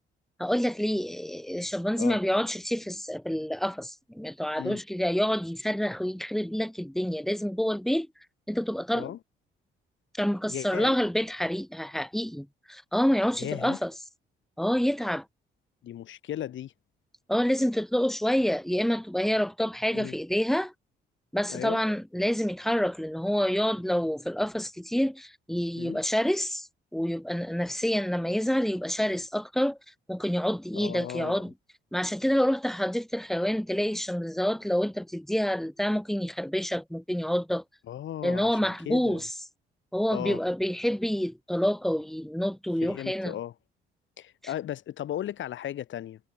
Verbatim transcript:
هقول لك ليه. الشمبانزي ما اه. بيقعدش كتير في الس... في القفص، يعني ما مم. تقعدوش كده يقعد يصرخ ويخرب لك الدنيا، لازم جوه البيت انت بتبقى طالع. اه. كان مكسر ياه. لها البيت حريق حقيقي. اه ما يقعدش في ياه. القفص. اه يتعب. دي مشكلة دي. اه لازم تطلقه شوية، يا اما تبقى هي رابطاه بحاجة في مم. ايديها. بس ايوه. طبعا لازم يتحرك، لان هو يقعد لو في القفص كتير ي- مم. يبقى شرس، ويبقى ن- نفسيا لما يزعل يبقى شرس اكتر. ممكن يعض ايدك اه. يعض. ما عشان كده لو رحت حديقة الحيوان تلاقي الشمبانزيات لو انت بتديها البتاع ممكن يخربشك، ممكن يعضك. لان اه هو عشان كده. محبوس. هو اه. بيبقى بيحب يتلاقى وينط ويروح فهمت هنا. اه. آه، بس طب اقول لك على حاجة تانية.